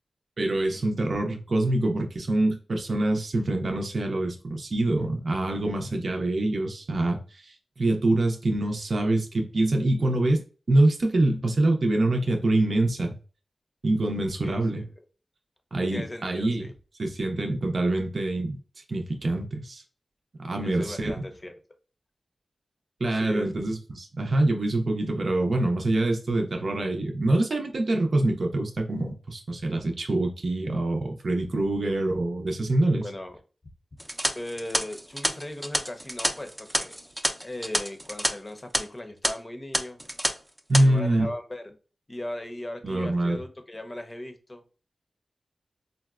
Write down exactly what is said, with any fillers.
pero es un terror cósmico porque son personas enfrentándose a lo desconocido, a algo más allá de ellos, a criaturas que no sabes qué piensan. Y cuando ves, ¿no he visto que el- pasé el auto y ven a una criatura inmensa, Sí, sí, inconmensurable? tiene Ahí, sentido, sí. ahí se sienten totalmente insignificantes, a Eso es merced. bastante cierto. Sí, Claro, es. entonces, pues, ajá, yo puse un poquito, pero bueno, más allá de esto de terror ahí, no necesariamente terror cósmico, ¿te gusta como, pues, no sé, las de Chucky o Freddy Krueger o de esas índoles? Bueno, pues Chucky y Freddy Krueger casi no, pues porque eh, cuando salieron esas películas yo estaba muy niño y no me las Mm, dejaban ver. Y ahora, y ahora que yo ya estoy normal. adulto, que ya me las he visto,